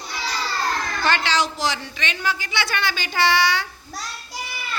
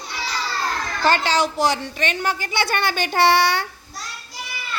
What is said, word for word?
કાંટા ઉપર ટ્રેનમાં કેટલા જણા બેઠા?